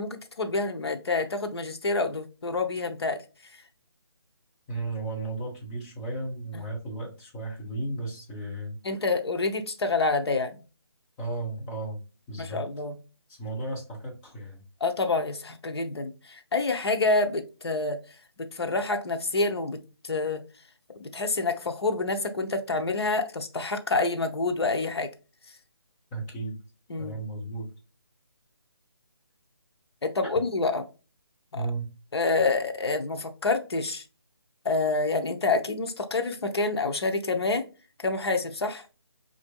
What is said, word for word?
ممكن تدخل بيها الم ت تاخد ماجستير أو دكتوراه بيها متهيأ لي. إمم، هو الموضوع كبير شوية آه. وهياخد وقت شوية حلوين، بس أنت already بتشتغل على ده يعني. آه، آه، ما شاء بالضبط. الله. بس الموضوع يستحق يعني. آه طبعًا يستحق جدًا. أي حاجة بت بتفرّحك نفسيًا وبت بتحس إنك فخور بنفسك وأنت بتعملها، تستحق أي مجهود وأي حاجة. أكيد، كلام إمم. مضبوط. آآ طب قُل لي بقى، آه، إمم. آآ ما فكّرتش آآ يعني أنت أكيد مستقر في مكان أو شركة ما كمحاسب صح؟